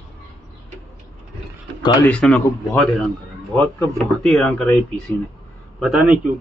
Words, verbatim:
कल इसने मेरे को बहुत हैरान करा, बहुत का बहुत ही हैरान करा ये पीसी ने, पता नहीं क्यों।